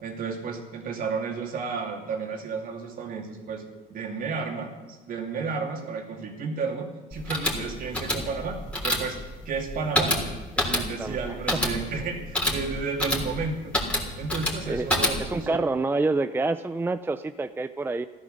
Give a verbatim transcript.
Entonces, pues empezaron ellos a también a decir a los estadounidenses, pues, denme armas, denme armas para el conflicto interno, y pues ustedes quédense con Panamá. Pero pues, ¿qué es Panamá? Decía el presidente desde el momento. Entonces, sí, eso, es un carro, ¿no? Ellos de que ah, es una chocita que hay por ahí.